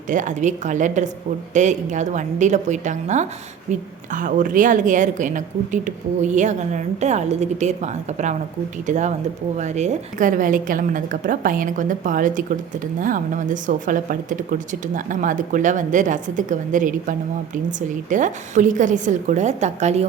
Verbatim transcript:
அதுவே colour dress போட்டு எங்கேயாவது வண்டியில் போயிட்டாங்கன்னா விட் ஒரே அழுகையாக இருக்கும். என்னை கூட்டிகிட்டு போய் அகலன்ட்டு அழுதுகிட்டே இருப்பான். அதுக்கப்புறம் அவனை கூட்டிகிட்டு தான் வந்து போவார். கார் வேலைக்கு கிளம்புனதுக்கப்புறம் பையனுக்கு வந்து பால் ஊற்றி கொடுத்துருந்தேன். அவனை வந்து சோஃபாவில் படுத்துட்டு குடிச்சிட்டு இருந்தான். நம்ம அதுக்குள்ளே வந்து ரசத்துக்கு வந்து ரெடி பண்ணுவோம் அப்படின்னு சொல்லிட்டு புளிக்கரைசல் கூட தக்காளியும்